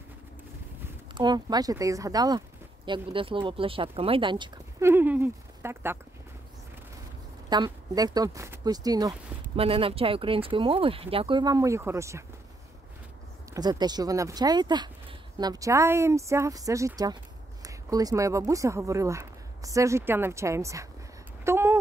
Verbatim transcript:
О, бачите, і згадала, як буде слово площадка, майданчик. Так-так. Там дехто постійно мене навчає української мови. Дякую вам, мої хороші, за те, що ви навчаєте. Навчаємося все життя. Колись моя бабуся говорила, все життя навчаємося. Тому